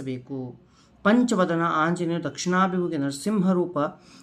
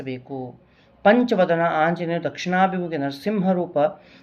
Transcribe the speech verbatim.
ಬೇಕು. ಪಂಚವದನ ಆಂಜನೇಯ, ದಕ್ಷಿಣಾಭಿಮುಖಿ ನರಸಿಂಹ ರೂಪ